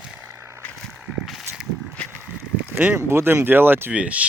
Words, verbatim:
І будемо робити вещи.